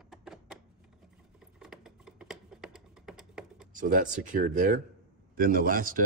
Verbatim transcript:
So that's secured there. Then the last step